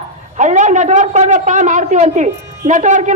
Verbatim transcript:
ಹಳ್ಳಿಯಾಗ network ಕೊಡ್ಬೇಕಪ್ಪ ಮಾಡ್ತೀವಿ ಅಂತೀವಿ. Network